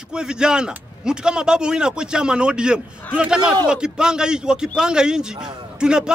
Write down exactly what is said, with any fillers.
Chukue vijana. Mtu kama Babu Owino kwa chama na O D M. Tunataka watu wakipanga hii wakipanga inji tunapanga